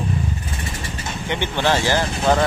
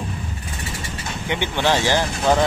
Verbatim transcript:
Cái bit mana aja, suara